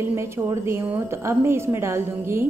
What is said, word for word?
में छोड़ दी हूँ। तो अब मैं इसमें डाल दूँगी